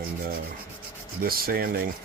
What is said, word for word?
And uh, this sanding